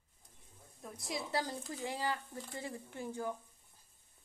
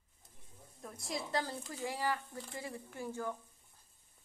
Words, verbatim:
to chit ta man khu je nga gut ti gut ping jo